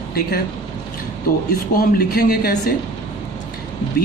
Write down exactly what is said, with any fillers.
ठीक है, तो इसको हम लिखेंगे कैसे,